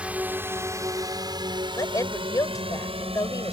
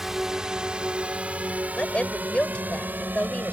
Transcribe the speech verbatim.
Let Edward yield to that, and though he has